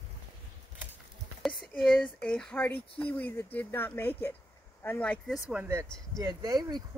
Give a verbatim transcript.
This is a hardy kiwi that did not make it, unlike this one that did. They require